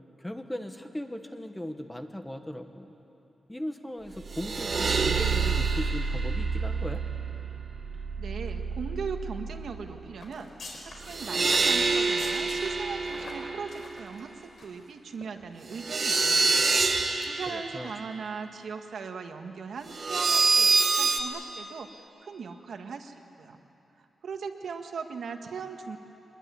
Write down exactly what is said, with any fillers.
결국에는 사교육을 찾는 경우도 많다고 하더라고. 이런 상황에서 공교육의 경쟁력을 높일 수 있는 방법이 있긴 한 거야? 네, 공교육 경쟁력을 높이려면 학생 만족 감수성이나 실생활 중심의 프로젝트형 학습 도입이 중요하다는 의견이 많아요. 구성원수 그렇구나. 강화나 지역사회와 연결한 체험학습, 활동 확대도 큰 역할을 할 수 있고요. 프로젝트형 수업이나 체험 중